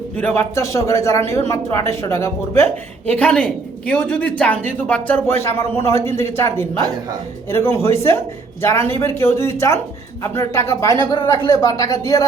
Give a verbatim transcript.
দুইটা বাচ্চার সহকারে যারা নেবেন মাত্র আঠাশশো টাকা পড়বে। এখানে কেউ যদি চান, যেহেতু বাচ্চার বয়স আমার মনে হয় তিন থেকে চার দিন না এরকম হয়েছে, যারা নেবেন কেউ যদি চান আপনার টাকা বায়না করে রাখলে বা টাকা দিয়ে